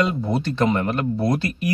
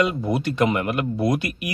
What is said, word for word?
बहुत ही कम है, मतलब बहुत ही